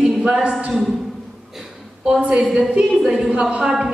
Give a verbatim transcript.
In verse two, Paul says, the things that you have heard me